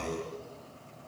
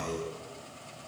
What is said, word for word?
(no speech)